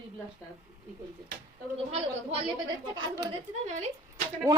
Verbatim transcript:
গ্লাসটা ই করেছে। তারপর তোমরা ভয় লেপে দিচ্ছে, কাজ করে দিচ্ছে না নানি।